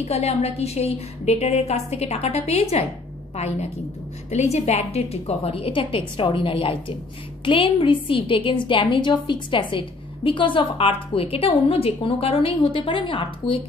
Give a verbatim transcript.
কালে আমরা কি সেই ডেটারের কাছ থেকে টাকাটা পেয়ে যাই? পাই না কিন্তু। তাহলে এই যে ব্যাড ডেট রিকভারি, এটা একটা extraordinary item. Claim received against damage of fixed asset because of earthquake, এটা অন্য যে কোনো কারণেই হতে পারে। আমি আর্থকুয়েক